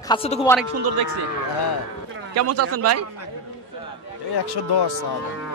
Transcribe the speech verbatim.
খাসি তো খুব অনেক সুন্দর দেখছি। হ্যাঁ, কেমন চাচ্ছেন ভাই? একশো দশ।